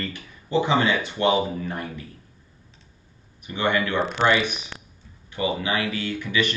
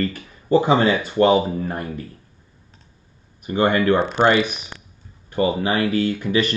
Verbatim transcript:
week, we'll come in at twelve ninety. So we can go ahead and do our price, twelve ninety. Condition